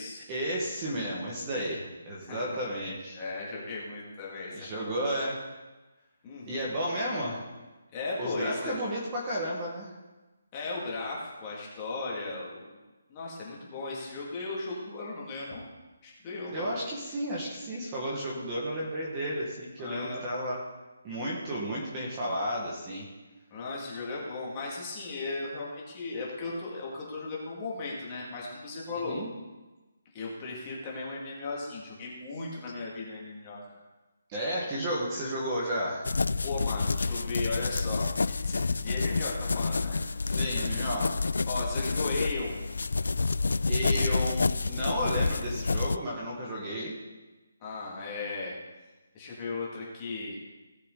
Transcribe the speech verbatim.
Esse mesmo, esse daí. Exatamente. É, joguei muito também. Esse Jogou, é? Uhum. E é bom mesmo? É, pô. O gráfico é bonito pra caramba, né? É, o gráfico, a história. Nossa, é muito bom. Esse jogo ganhou o jogo do ano, não ganhou, não? Acho que ganhou. Eu acho que sim, acho que sim. Você falou do jogo do ano, eu lembrei dele, assim, que eu lembro que tava muito, muito bem falado, assim. Não, esse jogo é bom, mas assim, eu realmente. É porque eu tô, é o que eu tô jogando no momento, né? Mas como você falou, uhum. eu prefiro também um MMOzinho. Joguei muito na minha vida um M M O. É? Que jogo que você jogou já? Pô, mano, deixa eu ver, olha só. De M M O tá falando, né? Sim, M M O. Ó, você jogou Aion? Aion. Não, eu lembro desse jogo, mas eu nunca joguei. Ah, é. Deixa eu ver outro aqui.